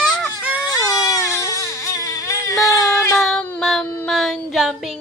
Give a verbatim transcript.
Mom, mom, mom, mom, jumping.